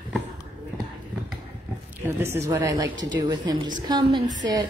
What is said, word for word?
So this is what I like to do with him. Just come and sit.